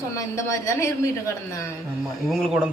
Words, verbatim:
சொன்னா இந்த மாதிரி தானே இருமிட்டு கிடந்தேன். ஆமா, இவங்களுக்கு உடம்பு